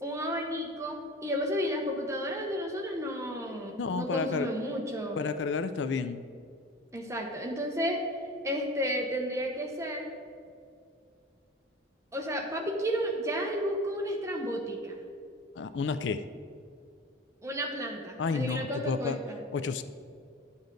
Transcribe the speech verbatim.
un abanico y demás, y las computadoras de nosotros no, No, no para, car- consumen para mucho. cargar está bien. Exacto. Entonces, este, tendría que ser, o sea, papi quiero, ya él buscó una estrambótica, Ah, ¿una qué? una planta. Ay, Adivina no, tu cuánto papá. cuesta. Ocho,